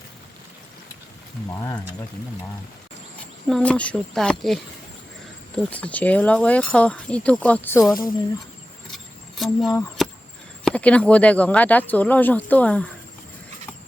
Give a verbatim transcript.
忙，那个真的忙。那那树大的，都直接了，我靠，一头高做了那种，那么，他给那活的讲，俺家做了好多啊。